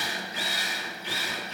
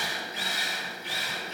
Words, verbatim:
(no speech)